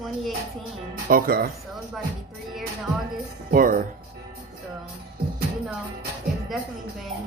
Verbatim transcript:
twenty eighteen. Okay. So it's about to be three years in August. Or. So, you know, it's definitely been